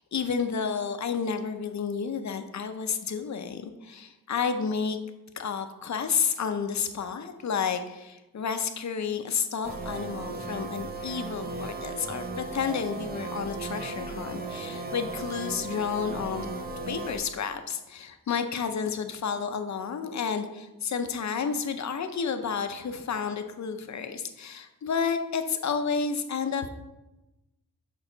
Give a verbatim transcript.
even though I never really knew that I was doing. I'd make uh, quests on the spot, like rescuing a stuffed animal from an evil fortress or pretending we were on a treasure hunt with clues drawn on paper scraps. My cousins would follow along, and sometimes we'd argue about who found the clue first. But it's always end up